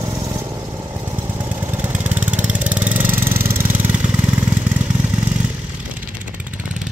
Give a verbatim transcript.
(no speech)